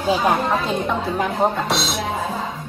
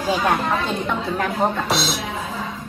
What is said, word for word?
เลยค่ะเขากินต้องกินน้ำโค้กกับขนม